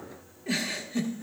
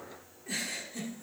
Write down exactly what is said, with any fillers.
(no speech)